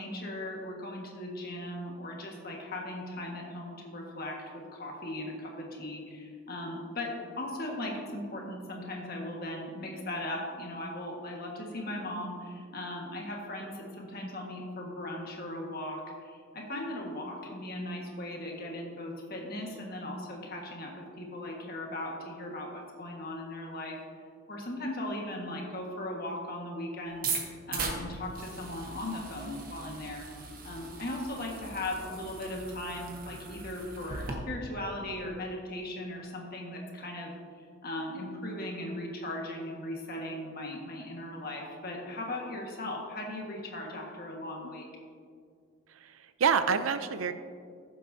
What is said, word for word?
nature or going to the gym or just like having time at home to reflect with coffee and a cup of tea. Um, but also like it's important, sometimes I will then mix that up. You know, I will, I love to see my mom. Um, I have friends that sometimes I'll meet for brunch or a walk. I find that a walk can be a nice way to get in both fitness and then also catching up with people I care about to hear about what's going on in their life. Or sometimes I'll even like go for a walk on the weekend um, and talk to someone on the phone while I'm there. Um, I also like to have a little bit of time, like either for spirituality or meditation or something that's kind of um, improving and recharging and resetting my, my inner life. But how about yourself? How do you recharge after a long week? Yeah, I'm actually very